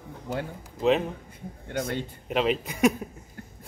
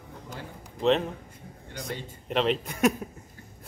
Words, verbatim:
Bueno. Bueno. Era bait. Era bait.